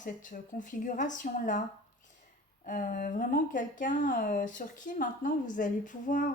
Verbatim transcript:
cette configuration-là. Euh, vraiment quelqu'un euh, sur qui maintenant vous allez pouvoir